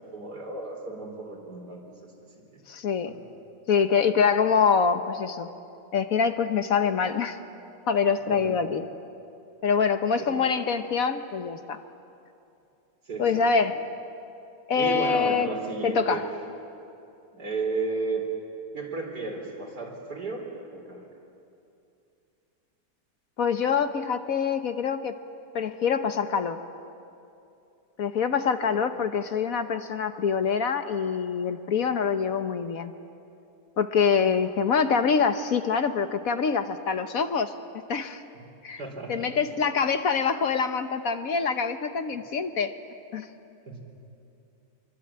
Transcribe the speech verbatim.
como de ahora estando un poco recomendando este sitio. Sí, sí, te- y te da como, pues eso, decir, ay, pues me sabe mal haberos traído aquí. Pero bueno, como es con buena intención, pues ya está. Sí, Pues a ver, exacto. Y bueno, la eh, te toca. siguiente. Eh, ¿qué prefieres? ¿Pasar frío o calor? Pues yo fíjate que creo que prefiero pasar calor. Prefiero pasar calor porque soy una persona friolera y el frío no lo llevo muy bien. Porque dicen, bueno, ¿te abrigas? Sí, claro, pero ¿qué te abrigas? Hasta los ojos. Hasta- Te metes la cabeza debajo de la manta también, la cabeza también siente.